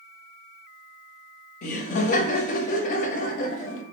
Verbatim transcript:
(no speech)